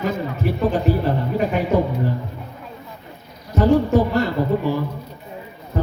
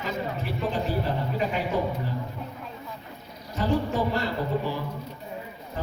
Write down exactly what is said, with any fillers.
ทั้งผิดปกติแล้วล่ะไม่ได้ใครต้มนะถ้ารุ่นต้มมากกว่าคุณหมอ